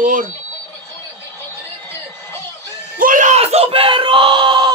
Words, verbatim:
¡Golazo, perro!